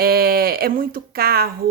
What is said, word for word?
é, é muito carro,